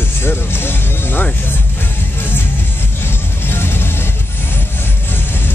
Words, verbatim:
Setup. Nice.